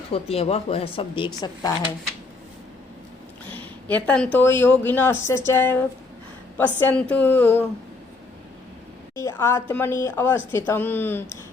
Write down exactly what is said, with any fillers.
होती हैं वह वह सब देख सकता है। यतन्तो योगिनश्च च पश्यन्तु आत्मनि अवस्थितं